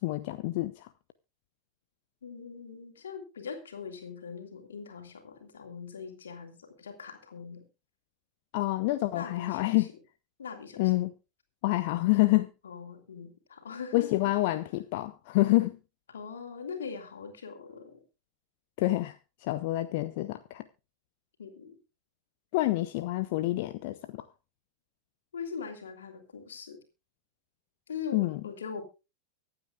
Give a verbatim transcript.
怎么讲日常？嗯，像比较久以前可能那种樱桃小丸子，我们这一家这种比较卡通的。哦，那种我还好哎。蜡笔小新。嗯，我还好。哦，嗯，好。我喜欢顽皮豹。哦，那个也好久了。对啊，小时候在电视上看。嗯。不然你喜欢芙莉莲的什么？我也是蛮喜欢他的故事，但是我、嗯、我觉得我